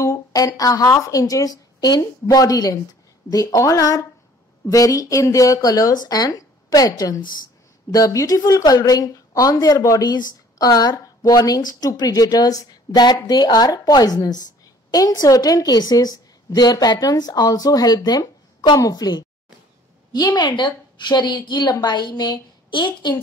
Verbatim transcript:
two and a half inches in body length. They all are vary in their colors and patterns. The beautiful coloring on their bodies are warnings to predators that they are poisonous. In certain cases, their patterns also help them camouflage. ये मेंढक शरीर की लंबाई में एक inch